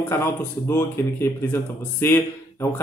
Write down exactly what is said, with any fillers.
um canal torcedor, aquele que representa você, é um